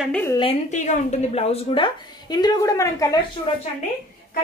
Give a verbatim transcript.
అండి, లెంతీగా ఉంటుంది బ్లౌజ్ కూడా. ఇందులో కూడా మనం కలర్స్ చూడొచ్చండి.